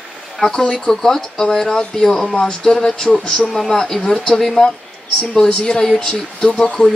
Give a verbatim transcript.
A koliko god ovaj rad bio omaž drveću, šumama i vrtovima, simbolizirajući duboku